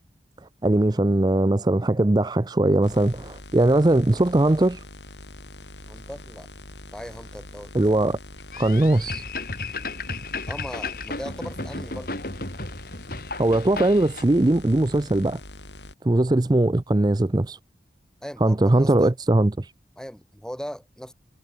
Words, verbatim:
انيميشن، آه، مثلا حاجه تضحك شويه مثلا. يعني مثلا شفت هانتر، هانتر؟ لا. تعالى هانتر دوت. اللي هو قناص. اه، ما ما ده يعتبر في الانمي برضه. هو يعتبر في انمي، بس ليه ليه ليه مسلسل بقى، في مسلسل اسمه القناص ذات نفسه. ايوه، ما هو هانتر القناص هانتر او ده. اكس هانتر. ايوه، ما هو ده نفس